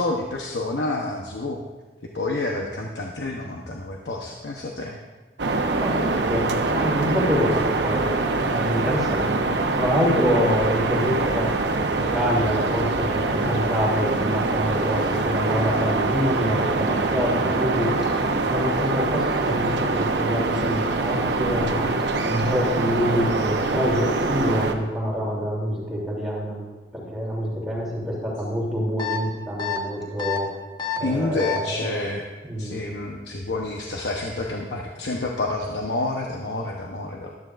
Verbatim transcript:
di persona, Zulu, che poi era il cantante del novantanove Post, pensa a te. Non sapevo interessante. Tra l'altro il prodotto Italia, forse cantavo una cosa che si lavora per il video, quindi sono sempre cose che mi sono studiate anche un po' più nel panorama della musica italiana, perché la musica italiana è sempre stata molto buonista, molto... Invece, eh, sì, sì, buonista, sai, sempre, sempre parlato d'amore, d'amore, d'amore.